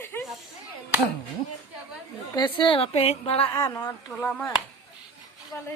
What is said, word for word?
Pese bape balaan orang terlama.